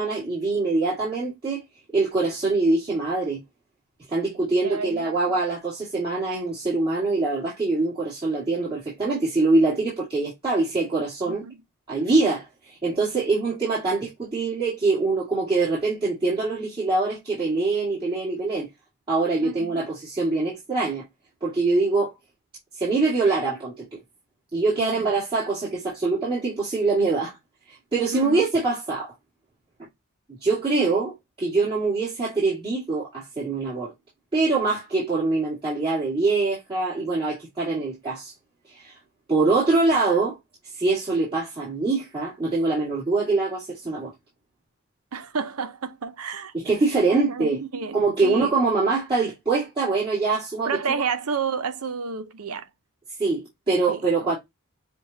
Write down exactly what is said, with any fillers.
y vi inmediatamente el corazón y dije, madre, están discutiendo que la guagua a las doce semanas es un ser humano y la verdad es que yo vi un corazón latiendo perfectamente y si lo vi latir es porque ahí estaba y si hay corazón, hay vida. Entonces es un tema tan discutible que uno como que de repente entiendo a los legisladores que peleen y peleen y peleen. Ahora yo tengo una posición bien extraña porque yo digo, si a mí me violaran, ponte tú, y yo quedara embarazada, cosa que es absolutamente imposible a mi edad, pero si me hubiese pasado, yo creo que yo no me hubiese atrevido a hacerme un aborto, pero más que por mi mentalidad de vieja, y bueno, hay que estar en el caso. Por otro lado, si eso le pasa a mi hija, no tengo la menor duda que le hago hacerse un aborto. Es que es diferente, como que uno como mamá está dispuesta, bueno, ya asuma... Protege a su, a su cría. Sí, pero, pero cuando